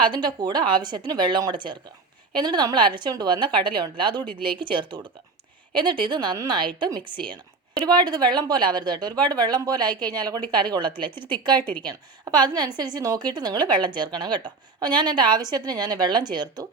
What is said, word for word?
അതിൻ്റെ കൂടെ ആവശ്യത്തിന് വെള്ളം കൂടെ ചേർക്കുക. എന്നിട്ട് നമ്മൾ അരച്ചുകൊണ്ട് വന്ന കടല ഉണ്ടല്ലോ അതുകൂടി ഇതിലേക്ക് ചേർത്ത് കൊടുക്കുക. എന്നിട്ട് ഇത് നന്നായിട്ട് മിക്സ് ചെയ്യണം. ഒരുപാട് ഇത് വെള്ളം പോലെ ആവരുത് കേട്ടോ. ഒരുപാട് വെള്ളം പോലെ ആയിക്കഴിഞ്ഞാൽ കൊണ്ട് ഈ കറി കൊള്ളത്തില്ല. ഇച്ചിരി തിക്കായിട്ടിരിക്കണം. അപ്പോൾ അതിനനുസരിച്ച് നോക്കിയിട്ട് നിങ്ങൾ വെള്ളം ചേർക്കണം കേട്ടോ. അപ്പോൾ ഞാൻ എൻ്റെ ആവശ്യത്തിന് ഞാൻ വെള്ളം ചേർത്തു.